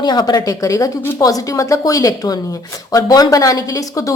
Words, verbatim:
यहाँ पर अटैक करेगा, क्योंकि पॉजिटिव मतलब कोई इलेक्ट्रॉन नहीं है, और बॉन्ड बनाने के लिए इसको दो